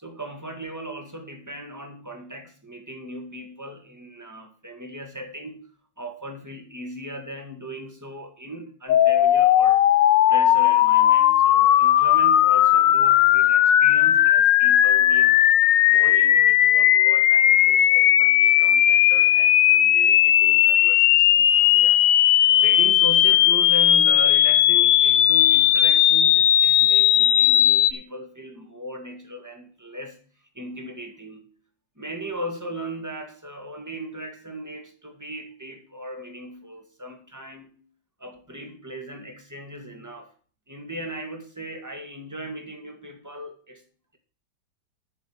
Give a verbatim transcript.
So comfort level also depend on context. Meeting new people in a familiar setting often feel easier than doing so in unfamiliar or pressure environment. So enjoyment also growth with experience as people make more individual over time. They often become better at uh, navigating conversations. So yeah, reading social clues and uh, relaxing into interaction, this can make meeting new people feel more natural and less intimidating. Many also learn that uh, only interaction needs to be deep or meaningful. Sometimes a brief pleasant exchange is enough. In the end, I would say I enjoy meeting new people. It's